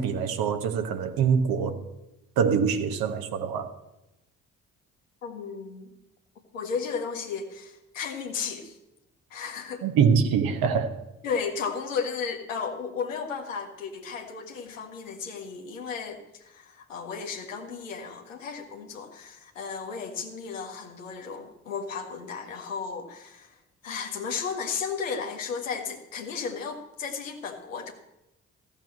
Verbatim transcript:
比来说，就是可能英国的留学生来说的话，嗯，我觉得这个东西看运气。运气。对，找工作真的，呃，我我没有办法给太多这一方面的建议，因为，呃，我也是刚毕业，然后刚开始工作，呃，我也经历了很多这种摸爬滚打，然后，哎，怎么说呢？相对来说在，在肯定是没有在自己本国